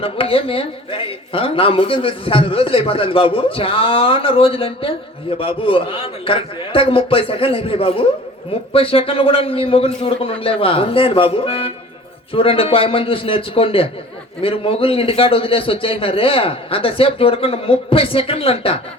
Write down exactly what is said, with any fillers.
ఏమి నా ముఖం చూసి చాలా రోజులు అయిపోతుంది బాబు. చాలా రోజులు అంటే అయ్యో బాబు కరెక్ట్ గా ముప్పై సెకండ్లు అయిపోయాయి బాబు. ముప్పై సెకండ్లు కూడా నీ మొగుని చూడకుండా ఉండలేవా? ఉండలేను బాబు. చూడండి కోయమని చూసి నేర్చుకోండి. మీరు మొగుల్ని ఇంటికాడ వదిలేసి వచ్చేసినారే అంతసేపు చూడకుండా ముప్పై సెకండ్లు అంట.